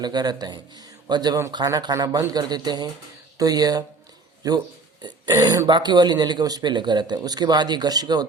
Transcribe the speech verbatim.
लगा रहता है। और जब हम खाना खाना बंद कर देते हैं तो यह जो बाकी वाली नलिका उस पर लगा रहता है। उसके बाद ये घर्षिका